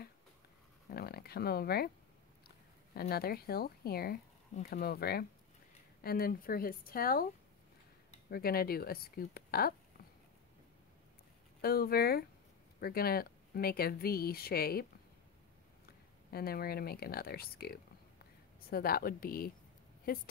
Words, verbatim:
And I'm going to come over another hill here and come over. And then for his tail, we're going to do a scoop up, over, we're going to make a V shape, and then we're going to make another scoop. So that would be his